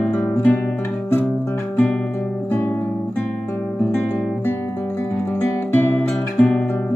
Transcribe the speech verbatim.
(no speech)